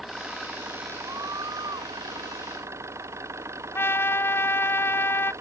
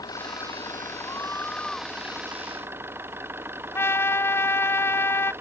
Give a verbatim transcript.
(no speech)